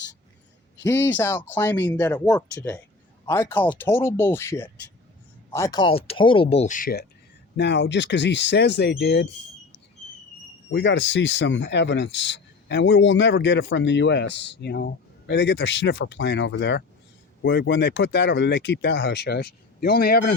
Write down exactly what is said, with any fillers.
He's out claiming that it worked today. I call total bullshit. I call total bullshit. Now, just because he says they did, we got to see some evidence. And we will never get it from the U S, you know. They get their sniffer plane over there. When they put that over there, they keep that hush-hush. The only evidence